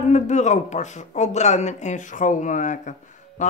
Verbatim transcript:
Mijn bureau pas opruimen en schoonmaken.